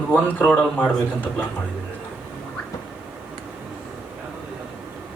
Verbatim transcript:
ಒಂದು ಕ್ರೋಡಲ್ಲಿ ಮಾಡಬೇಕಂತ ಪ್ಲಾನ್ ಮಾಡಿದ್ದೀನಿ.